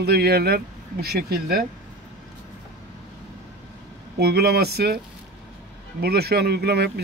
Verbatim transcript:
Yerler bu şekilde. Uygulaması burada şu an uygulama yapmayacağım.